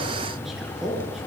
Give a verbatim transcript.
Mr. Holmes